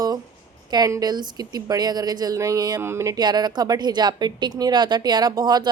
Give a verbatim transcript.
Candles कितनी बढ़िया करके जल रही हैं। मम्मी ने टियारा रखा बट हिजाब पे टिक नहीं रहा था। टियारा बहुत